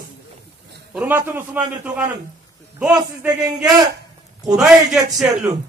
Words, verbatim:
Урматтуу мусулман бир тууганым, дос издегенге Кудай жетишерлүү.